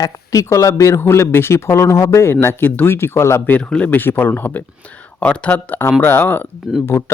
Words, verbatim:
একটি কলা বের হলে বেশি ফলন হবে নাকি দুইটি কলা বের হলে বেশি ফলন হবে। অর্থাৎ আমরা ভুট্টা